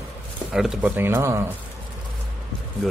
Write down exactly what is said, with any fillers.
அடுத்து பார்த்தீங்கன்னா